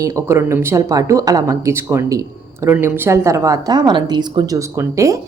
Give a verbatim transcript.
ఒక రెండు నిమిషాల పాటు అలా మగ్గించుకోండి. రెండు నిమిషాల తర్వాత మనం తీసుకొని చూసుకుంటే